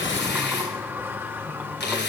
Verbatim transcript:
(no speech)